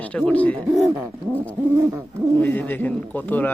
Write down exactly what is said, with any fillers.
চেষ্টা করছি। এই যে দেখেন কত